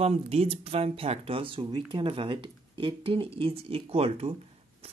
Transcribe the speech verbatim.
From these prime factors, we can write eighteen is equal to